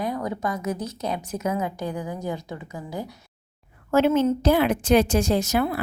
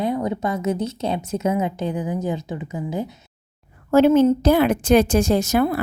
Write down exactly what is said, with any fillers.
ഒരു പകുതി capsicum cut ചെയ്തതും ചേർത്ത് കൊടുക്കുന്നുണ്ട്. ഒരു മിനിറ്റ് അടച്ചു വെച്ച ശേഷം